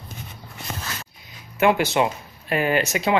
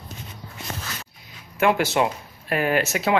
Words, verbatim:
Então, pessoal, é, esse aqui é uma